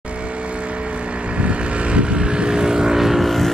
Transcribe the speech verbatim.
(no speech)